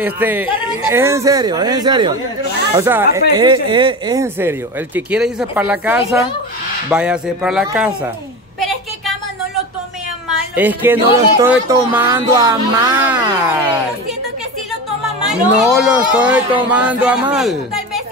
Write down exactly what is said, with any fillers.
Este, es en serio, es en serio. O sea, es, es, es en serio. El que quiere irse para la casa, váyase para la casa. Pero es que Cama no lo tome a mal. Es que no lo estoy tomando a mal. Yo siento que sí lo toma a mal. No lo estoy tomando a mal.